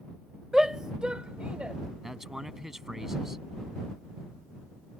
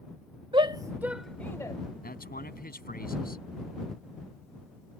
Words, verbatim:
Mister Peanut! That's one of his phrases.